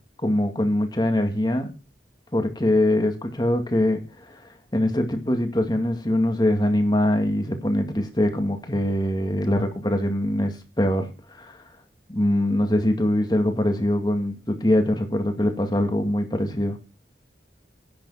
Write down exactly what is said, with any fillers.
como con mucha energía, porque he escuchado que en este tipo de situaciones si uno se desanima y se pone triste, como que la recuperación es peor. Mm, No sé si tú viviste algo parecido con tu tía, yo recuerdo que le pasó algo muy parecido.